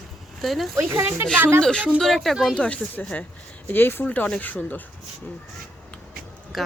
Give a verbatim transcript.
তাই না? ওইখানে একটা সুন্দর সুন্দর একটা গন্ধ আসতেছে। হ্যাঁ, এই যে এই ফুলটা অনেক সুন্দর।